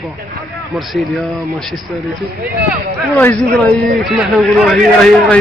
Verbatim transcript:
مارسيليا مانشستر سيتي وراه يزيد راهي كما حنا نقولوا راهي راهي